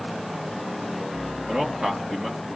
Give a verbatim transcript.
Roh kahvima.